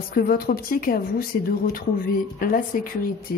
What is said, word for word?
Parce que votre optique à vous, c'est de retrouver la sécurité,